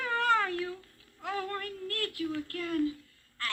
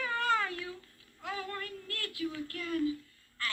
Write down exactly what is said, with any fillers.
Where are you? Oh, I need you again.